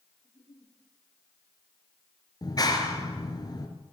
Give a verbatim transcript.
(no speech)